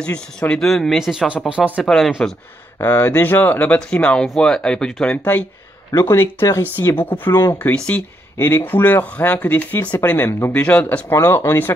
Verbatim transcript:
sur les deux, mais c'est sûr à cent pour cent, c'est pas la même chose. Euh, déjà, la batterie, bah, on voit, elle est pas du tout la même taille. Le connecteur ici est beaucoup plus long que ici. Et les couleurs, rien que des fils, c'est pas les mêmes. Donc déjà, à ce point-là, on est sûr